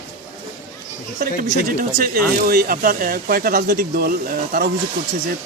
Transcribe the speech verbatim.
sir একটা বিষয় যেটা হচ্ছে ওই আপনার কয়েকটা রাজনৈতিক দল তারা অভিযোগ করছে যে